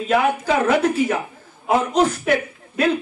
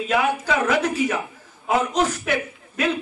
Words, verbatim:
याद का रद्द किया और उस पे दिल